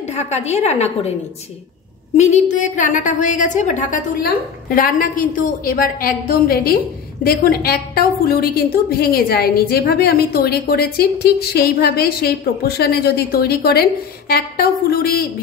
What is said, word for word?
ঢাকা দিয়ে রান্না করে নিচ্ছি। মিনিট দুয়েক রান্নাটা হয়ে গেছে, এবার ঢাকা তুললাম। রান্না কিন্তু এবার একদম রেডি। দেখুন একটাও ফুলুরি কিন্তু ভেঙে যায়নি, যেভাবে আমি তৈরি করেছি ঠিক সেইভাবে সেই প্রপোর্শনে যদি তৈরি করেন একটাও ফুলুরি